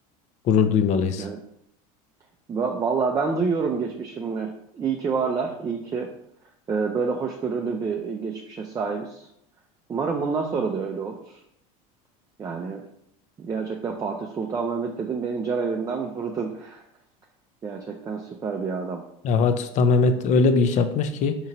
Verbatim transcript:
Gurur duymalıyız. Evet. Va- Vallahi ben duyuyorum geçmişimle. İyi ki varlar. İyi ki e, böyle hoşgörülü bir geçmişe sahibiz. Umarım bundan sonra da öyle olur. Yani gerçekten Fatih Sultan Mehmet dedim, benim can evimden vurdun. Gerçekten süper bir adam. Ya Fatih Sultan Mehmet öyle bir iş yapmış ki